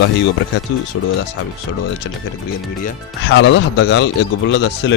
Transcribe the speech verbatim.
wabarakatuh soo dhawaada asxaabiga soo dhawaada channelka Green Media xaaladaha dagaal ee gobolada